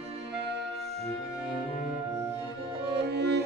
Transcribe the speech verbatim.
(no speech)